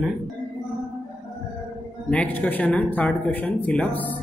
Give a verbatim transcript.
Next question है third question fill-ups.